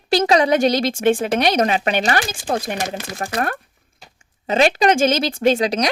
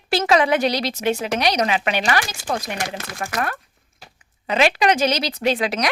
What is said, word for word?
Pink கலர்ல jelly beads பிரேஸ்லெட்டுங்க, இது ஒன்று ஆட் பண்ணிடலாம். நெக்ஸ்ட் பவுச்ல என்ன இருக்குன்னு சொல்லி பார்க்கலாம். Red colour jelly beads பிரேஸ்லெட்டுங்க,